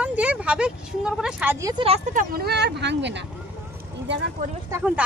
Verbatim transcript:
যেভাবে কি সুন্দর করে সাজিয়েছে রাস্তাটা, মনে হয় আর ভাঙবে না। এই জায়গার পরিবেশটা এখন